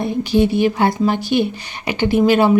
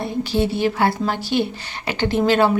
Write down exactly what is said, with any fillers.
ঘি দিয়ে ভাত মাখিয়ে একটা ডিমের অমলেট